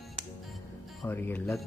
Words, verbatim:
और ये लग